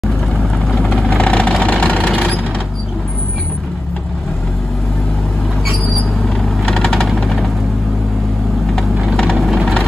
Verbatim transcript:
(no speech)